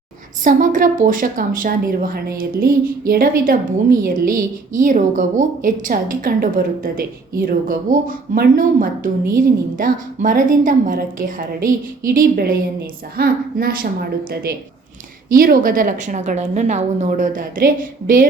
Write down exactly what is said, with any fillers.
ಸಮಗ್ರ ಪೋಷಕಾಂಶ ನಿರ್ವಹಣೆಯಲ್ಲಿ ಎಡವಿದ ಭೂಮಿಯಲ್ಲಿ ಈ ರೋಗವು ಹೆಚ್ಚಾಗಿ ಕಂಡುಬರುತ್ತದೆ. ಈ ರೋಗವು ಮಣ್ಣು ಮತ್ತು ನೀರಿನಿಂದ ಮರದಿಂದ ಮರಕ್ಕೆ ಹರಡಿ ಇಡೀ ಬೆಳೆಯನ್ನೇ ಸಹ ನಾಶ ಮಾಡುತ್ತದೆ. ಈ ರೋಗದ ಲಕ್ಷಣಗಳನ್ನು ನಾವು ನೋಡೋದಾದರೆ ಬೇರು